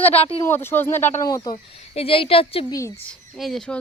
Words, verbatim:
ডাটির মতো, সজনে ডাটার মতো। এই যে এইটা হচ্ছে বীজ, এই যে